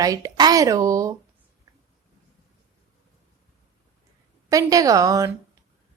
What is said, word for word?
right arrow, pentagon,